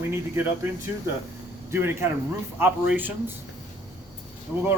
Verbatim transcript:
we need to get up into to do any kind of roof operations. And we'll go